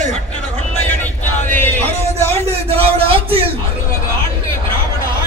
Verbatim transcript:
அறுபது ஆண்டு திராவிட ஆட்சியில்